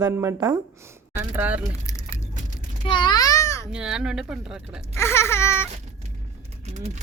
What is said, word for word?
అనమాట. నేను పண்றேன் అక్కడ